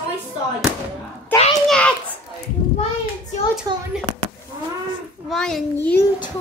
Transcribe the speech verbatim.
I saw you. Dang it! Ryan, it's your turn. Ryan, you turn.